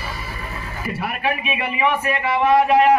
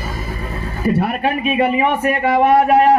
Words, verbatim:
झारखंड की गलियों से एक आवाज आया